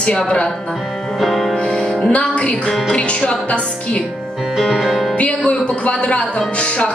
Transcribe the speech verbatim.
идти обратно. На крик кричу от тоски, бегаю по квадратам шах.